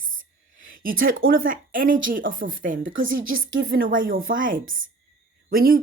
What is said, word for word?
You take all of that energy off of them because you're just giving away your vibes. When you